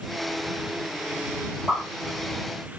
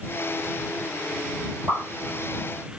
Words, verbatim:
(no speech)